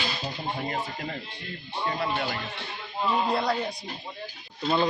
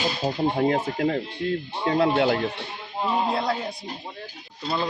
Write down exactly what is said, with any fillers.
ঘৰখন ভাঙি আছে, কেনে কি কিমান বেয়া লাগি আছে? মোৰ বেয়া লাগি আছে। তোমালোক